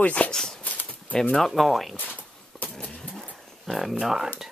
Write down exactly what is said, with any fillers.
Who is this? I'm not going. I'm not.